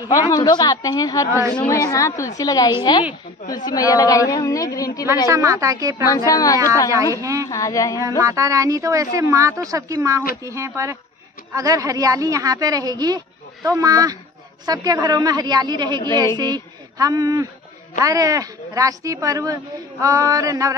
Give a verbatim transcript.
और हम लोग आते हैं हर भजनों में। यहाँ तुलसी लगाई है, तुलसी मैया लगाई है हमने, ग्रीन टी मनसा माता के मनसा माता आ जाए हैं आ जाए हैं माता रानी। तो वैसे माँ तो सबकी माँ होती है, पर अगर हरियाली यहाँ पे रहेगी तो माँ सबके घरों में हरियाली रहेगी। ऐसे ही हम हर राष्ट्रीय पर्व और नवरात्र